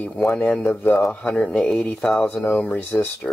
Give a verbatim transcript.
one end of the one hundred eighty thousand ohm resistor.